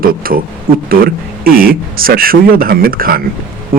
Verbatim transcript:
তথ্য উত্তর এ স্যার সৈয়দ আহমেদ খান।